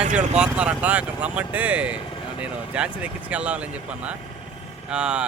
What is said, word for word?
ఝాన్సీ వాళ్ళు పోతున్నారంట, అక్కడ రమ్మంటే నేను ఝాన్సీని ఎక్కించుకెళ్ళాలని చెప్పన్నా.